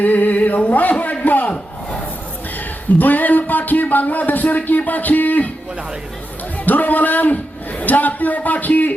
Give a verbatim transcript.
আল্লাহু আকবার। দোয়েল পাখি বাংলাদেশের কি পাখি? জোরে বলেন। জাতীয় পাখি